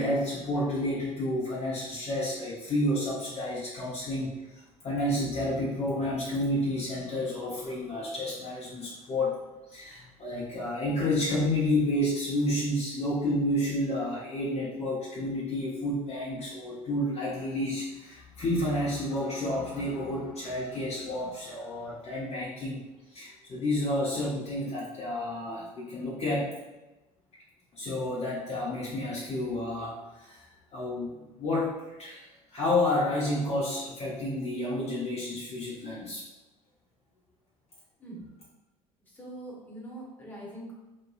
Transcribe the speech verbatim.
health support related to financial stress, like free or subsidized counseling, financial therapy programs, community centers offering uh, stress management support, like uh, encourage community-based solutions, local mutual uh, aid networks, community food banks or tool libraries, free financial workshops, neighborhood childcare swaps, or time banking. So these are certain things that uh, we can look at. So that uh, makes me ask you, uh, uh, what, how are rising costs affecting the younger generation's future plans? Hmm. So, you know, rising